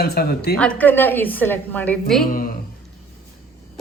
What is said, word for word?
ಅನ್ಸತೈತಿ ಅದಕ್ಕ ನಾ ಈ ಸೆಲೆಕ್ಟ್ ಮಾಡಿದ್ವಿ.